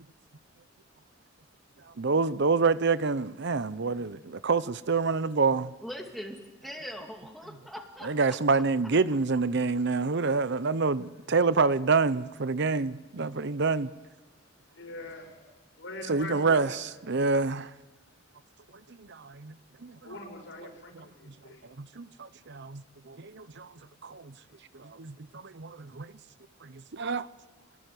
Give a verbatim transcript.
Those those right there can, man, boy, the, the Colts is still running the ball. Listen, still. They got somebody named Giddens in the game now. Who the hell? I know Taylor probably done for the game. Done for, he done. Yeah. So you can rest. Yeah. Two touchdowns. Daniel Jones of the Colts is becoming one of the great stories.